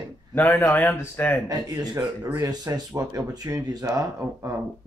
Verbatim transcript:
No, no, I understand. And you just got to reassess what the opportunities are. Or, um,